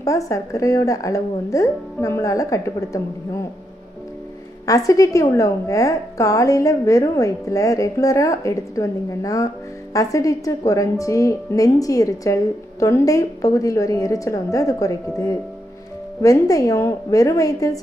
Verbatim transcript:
கண்டிப்பாக சர்க்கரையோட அளவு வந்து நம்மளால் கட்டுப்படுத்த முடியும். அசிடிட்டி உள்ளவங்க காலையில் வெறும் வயிற்றில் ரெகுலராக எடுத்துகிட்டு வந்தீங்கன்னா அசிடிட்டி குறைஞ்சி நெஞ்சு எரிச்சல், தொண்டை பகுதியில் வர எரிச்சலை வந்து அது குறைக்குது. வெந்தயம் வெறும் வயிற்றில்